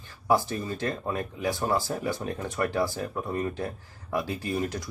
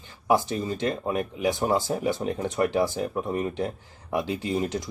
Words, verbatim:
পাঁচটি ইউনিটে অনেক লেসন আছে, লেসন এখানে ছয়টা আছে প্রথম ইউনিটে, দ্বিতীয় ইউনিটে